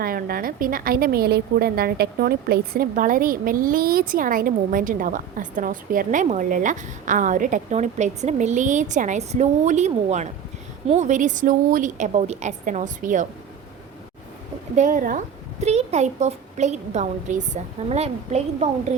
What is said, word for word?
ആയതുകൊണ്ടാണ്. പിന്നെ അതിൻ്റെ മേലെ കൂടെ എന്താണ് ടെക്ടോണിക് പ്ലേറ്റ്സിന് വളരെ മെല്ലേച്ചയാണ് അതിൻ്റെ മൂവ്മെൻറ്റ് ഉണ്ടാവുക. അസ്തനോസ്ഫിയറിൻ്റെ മുകളിലുള്ള ആ ഒരു ടെക്ടോണിക് പ്ലേറ്റ്സിന് മെല്ലേച്ചയാണ്, അത് സ്ലോലി മൂവ് ആണ്, move very slowly about the asthenosphere. There are three type of plate boundaries. നമ്മളെ പ്ലേറ്റ് ബൗണ്ടറി